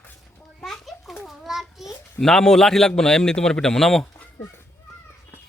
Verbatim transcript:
নামো, লাঠি লাগবে না, এমনি তোমার পিটামো, নামো।